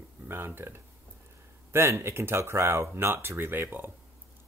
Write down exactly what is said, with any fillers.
mounted. Then it can tell Cryo not to relabel.